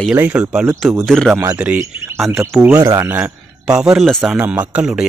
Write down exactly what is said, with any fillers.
இலைகள் பழுத்து உதிர்ற மாதிரி அந்த புவரான பவர்லெஸ்ஸான மக்களுடைய